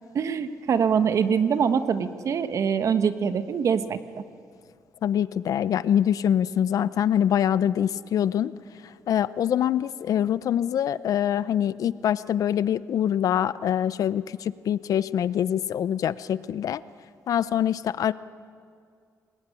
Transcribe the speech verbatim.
Karavanı edindim ama tabii ki, eee, önceki hedefim gezmekti. Tabii ki de. Ya, iyi düşünmüşsün zaten. Hani, bayağıdır da istiyordun. Eee, o zaman biz, eee, rotamızı, eee, hani, ilk başta böyle bir Urla, eee, şöyle bir küçük bir Çeşme gezisi olacak şekilde. Daha sonra, işte, ar